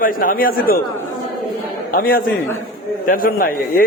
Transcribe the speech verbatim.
আমি আছি তো, আমি আছি, টেনশন নাই।